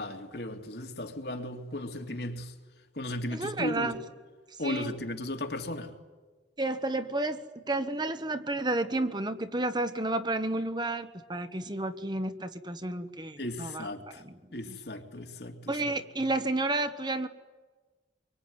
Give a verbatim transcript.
yo creo. Entonces estás jugando con los sentimientos, con los Eso sentimientos es tuyos verdad. o los Sí. sentimientos de otra persona. Y hasta le puedes, que al final es una pérdida de tiempo, ¿no? Que tú ya sabes que no va para ningún lugar, pues para qué sigo aquí en esta situación que no va Exacto, para ningún. exacto, exacto, exacto. Oye, ¿y la señora tuya no?